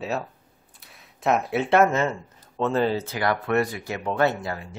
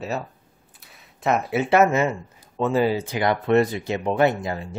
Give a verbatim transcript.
있대요. 자, 일단은 오늘 제가 보여줄 게 뭐가 있냐면요.